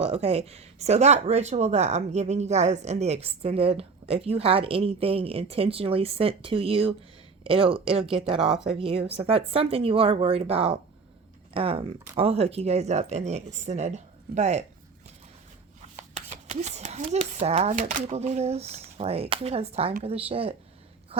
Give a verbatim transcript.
Okay, so that ritual that I'm giving you guys in the extended, if you had anything intentionally sent to you, it'll it'll get that off of you. So if that's something you are worried about, um, I'll hook you guys up in the extended. But it's just sad that people do this. Like, who has time for this shit?